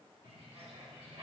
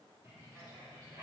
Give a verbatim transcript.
(no speech)